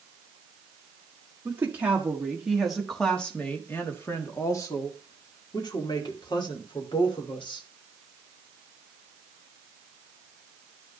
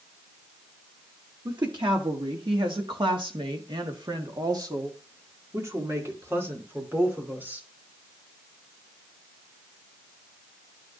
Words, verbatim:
With the cavalry he has a classmate and a friend also, which will make it pleasant for both of us.